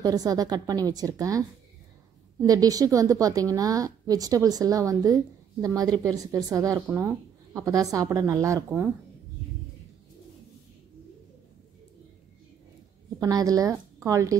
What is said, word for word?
பெருசாக தான் கட் பண்ணி வச்சுருக்கேன். இந்த டிஷ்ஷுக்கு வந்து பார்த்திங்கன்னா வெஜிடபிள்ஸ் எல்லாம் வந்து இந்த மாதிரி பெருசு பெருசாக தான் இருக்கணும், அப்போ தான் சாப்பிட நல்லாயிருக்கும். இப்போ நான் இதில் கால் டீ